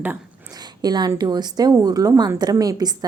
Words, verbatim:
ఇలాంటివి వస్తే ఊర్లో మంత్రం వేపిస్తారు.